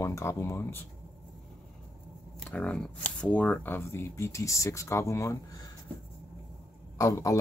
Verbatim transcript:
one Gabumons. I run four of the B T six Gabumon. I'll, I'll